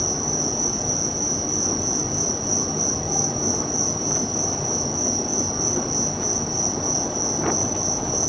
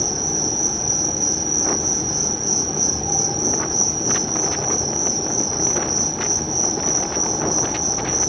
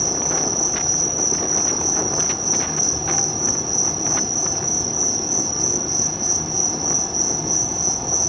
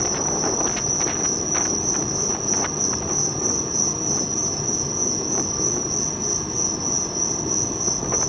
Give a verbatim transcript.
(no speech)